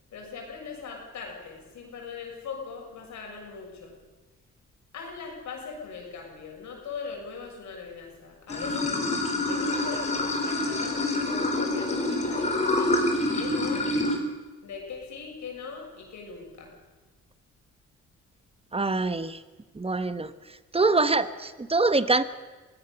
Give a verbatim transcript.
Pero si aprendes a adaptarte sin perder el foco, vas a ganar mucho. Haz las paces con el cambio. No todo lo nuevo es una amenaza. A veces de que sí, que no y que nunca. Ay, bueno. Todo, va, todo decanta